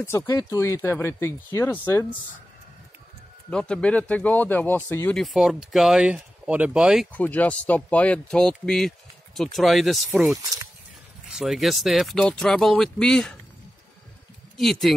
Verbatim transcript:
It's okay to eat everything here, since not a minute ago there was a uniformed guy on a bike who just stopped by and told me to try this fruit. So I guess they have no trouble with me eating.